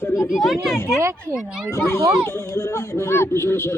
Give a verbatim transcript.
দেখে না ওই দেখো